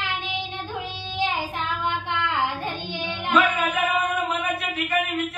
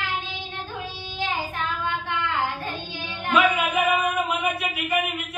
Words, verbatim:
मग राजा रावणानं मनाच्या ठिकाणी विचार